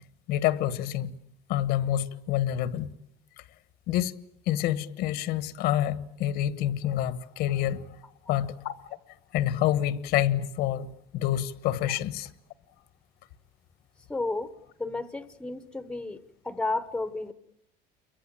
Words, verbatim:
data processing are the most vulnerable. These institutions are a rethinking of career path and how we train for those professions. So the message seems to be adapt or be